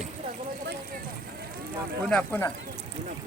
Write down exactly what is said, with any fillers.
पुन्हा पुन्हा